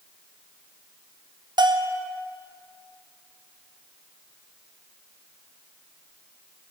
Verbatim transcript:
(no speech)